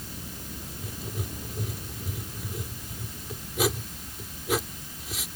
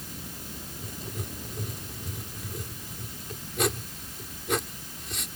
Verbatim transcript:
(no speech)